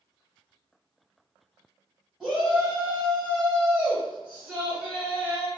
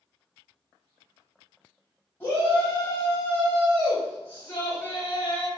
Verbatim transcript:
So bad.